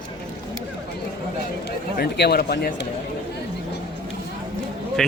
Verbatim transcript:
Front camera పని చేస్తలే.